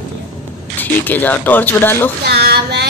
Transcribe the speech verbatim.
ठीक है, जाओ टॉर्च बना लो।